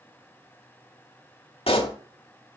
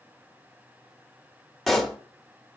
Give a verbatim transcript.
(no speech)